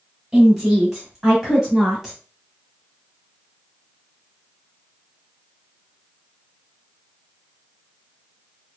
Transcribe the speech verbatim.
Indeed, I could not.